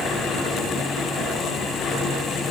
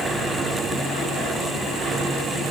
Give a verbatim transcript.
(no speech)